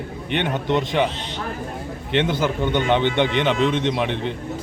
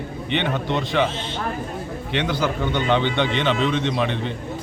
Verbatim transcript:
ಏನು ಹತ್ತು ವರ್ಷ ಕೇಂದ್ರ ಸರ್ಕಾರದಲ್ಲಿ ನಾವಿದ್ದಾಗ ಏನು ಅಭಿವೃದ್ಧಿ ಮಾಡಿದ್ವಿ,